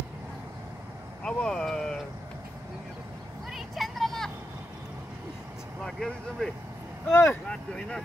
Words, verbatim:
अब चन्द्रमा